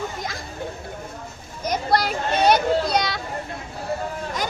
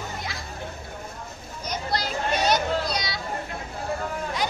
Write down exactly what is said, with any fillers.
Em quen kia kia. Em